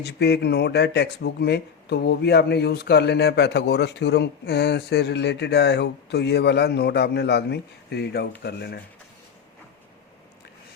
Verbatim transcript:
Page पे एक note है टेक्स्ट बुक में, तो वो भी आपने यूज़ कर लेना है। पाइथागोरस थ्योरम से रिलेटेड है, आई होप तो ये वाला नोट आपने लाजमी रीड आउट कर लेना है।